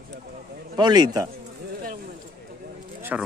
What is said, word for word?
Paulita.